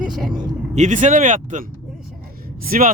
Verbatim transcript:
Yedi sene mi yattın? Yedi sene. Sivas.